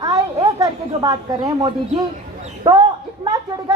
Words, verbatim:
आए ए करके जो बात कर रहे हैं मोदी जी, तो इतना चिढ़